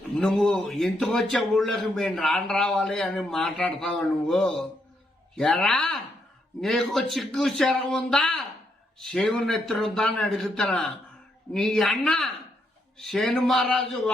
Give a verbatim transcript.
నువ్వు ఇంటికి వచ్చే ఊళ్ళోకి మేము రాను రావాలి అని మాట్లాడతావు నువ్వు. ఎరా నీకు చిక్కు శరం ఉందా, శివుని ఎత్తురుందా అని అడుగుతున్నా. నీ అన్న శని మహారాజు